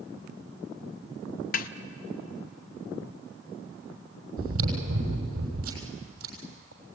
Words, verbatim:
(no speech)